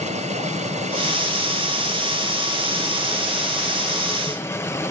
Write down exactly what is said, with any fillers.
(no speech)